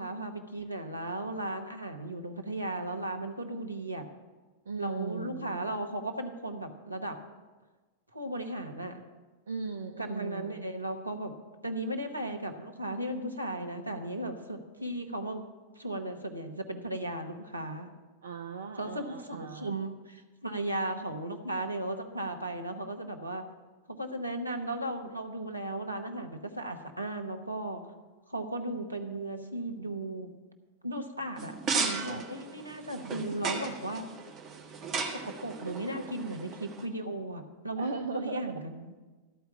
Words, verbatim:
ค้าพาไปกินน่ะ แล้วร้านอาหารอยู่ตรงพัทยา แล้วร้านมันก็ดูดีอะ อืแล้วลูกม ค้าเราเขาก็เป็นคนแบบระดับผู้บริหารน่ะ อืกันทั้งนั้นเลม ๆ ย แล้วก็แบบ แต่นี้ไม่ได้ไปกับลูกค้าที่เป็นผู้ชายนะ แต่อันนี้แบบส่วน ที่เขามาชวนน่ะ ส่วนใหญ่จะเป็นภรรยาลูกค้า อ๋อ เขาจะมีสังคม ๆ ๆ ภรรยาของลูกค้าเนี่ย เขาก็จะพาไป แล้วเขาก็จะแบบว่า เขาก็จะแนะนำ แล้วเรา เราดูแล้วร้านอาหารมันก็สะอาดสะอ้าน แล้วก็เขาก็ดูเป็นมืออาชีพ ดู ดูสะอาดอะ ดูแบบไม่ ไม่น่าจะดูแล้วแบบว่า ไม่น่าสกปรก หรือไม่น่ากินเหมือนในคลิปวิดีโออะ เราว่าคนละอย่างกัน